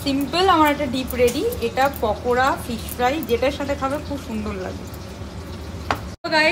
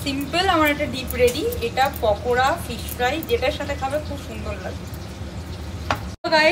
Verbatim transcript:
Simple আমার একটা deep ready. এটা পকোড়া, ফিশ ফ্রাই যেটার সাথে খাবে খুব সুন্দর লাগে।